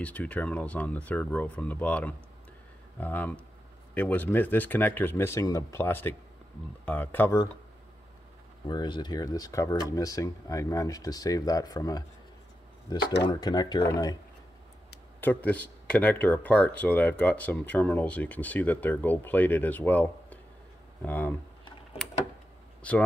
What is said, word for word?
these two terminals on the third row from the bottom. Um, it was this connector is missing the plastic uh, cover. Where is it here? This cover is missing. I managed to save that from a this donor connector, and I took this connector apart so that I've got some terminals. You can see that they're gold plated as well. Um,